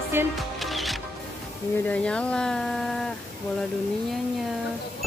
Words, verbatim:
Ini udah nyala bola dunianya.